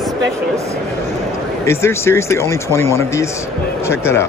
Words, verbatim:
Specials. Is there seriously only twenty-one of these? Check that out.